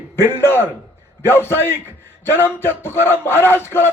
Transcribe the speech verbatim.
builder व्यावसायिक जन्मचे तुकाराम महाराज करत